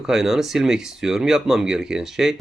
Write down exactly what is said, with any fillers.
kaynağını silmek istiyorum. Yapmam gereken şey